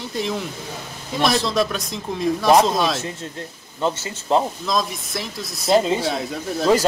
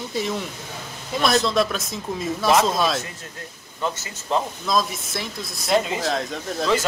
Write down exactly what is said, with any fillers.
trinta e um. Vamos Nossa. arredondar para cinco mil. Na Surrai. novecentos pau? novecentos e cinco reais, é verdade. Dois